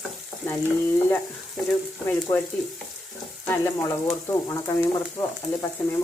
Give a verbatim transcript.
നല്ല ഒരു മെഴുക്കുവരട്ടി, നല്ല മുളക് വറുത്തും ഉണക്കമീൻ വറുത്തോ അല്ലെങ്കിൽ പച്ചമീൻ